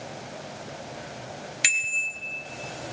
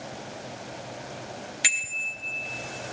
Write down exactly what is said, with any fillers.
(no speech)